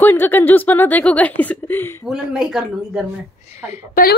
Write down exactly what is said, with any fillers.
को इनका कंजूस पना देखो गाइस। वुलन मैं ही कर लूंगी घर में पहले।